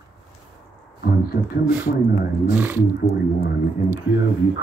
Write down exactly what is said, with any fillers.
On September twenty-ninth, nineteen forty-one, in Kiev, Ukraine,